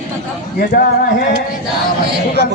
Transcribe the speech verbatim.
ये जाना है